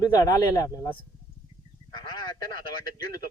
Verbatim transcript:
झाड आलेलं आहे आपल्याला असं. हा, आता ना आता वाटत झेंडू